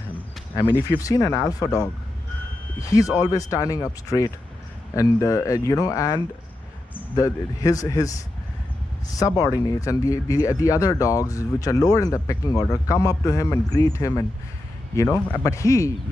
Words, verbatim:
I mean, if you've seen an alpha dog, he's always standing up straight, and, uh, and you know, and the his his subordinates and the, the the other dogs which are lower in the pecking order come up to him and greet him, and you know, but he